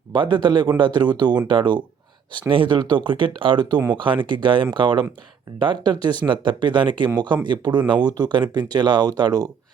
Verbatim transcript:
బాధ్యత లేకుండా తిరుగుతూ ఉంటాడు. స్నేహితులతో క్రికెట్ ఆడుతూ ముఖానికి గాయం కావడం, డాక్టర్ చేసిన తప్పిదానికి ముఖం ఎప్పుడూ నవ్వుతూ కనిపించేలా అవుతాడు.